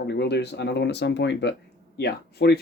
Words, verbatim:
Probably will do another one at some point, but yeah, forty-two